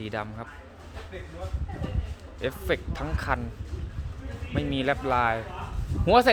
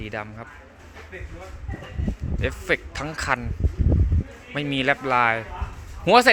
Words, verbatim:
สีดำครับเอฟเฟกต์ทั้งคันไม่มีแลบลายหัวใส่